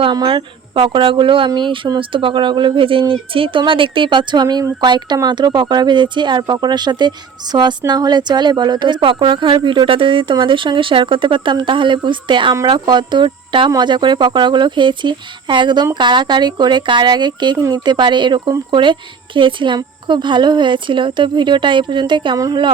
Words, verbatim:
আমার পকোড়াগুলো আমি সমস্ত পকোড়াগুলো ভেজে নিচ্ছি। তোমরা দেখতেই পাচ্ছ আমি কয়েকটা মাত্র পকোড়া ভেজেছি, আর পকোড়ার সাথে সস না হলে চলে বলো তো? পকোড়া খাওয়ার ভিডিওটাতে যদি তোমাদের সঙ্গে শেয়ার করতে পারতাম তাহলে বুঝতে আমরা কতটা মজা করে পকোড়াগুলো খেয়েছি। একদম কাড়াকাড়ি করে কার আগে কেক নিতে পারে এরকম করে খেয়েছিলাম, খুব ভালো হয়েছিল। তো ভিডিওটা এই পর্যন্ত কেমন হলো